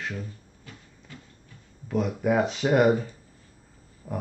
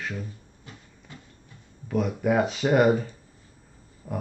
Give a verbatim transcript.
But that said,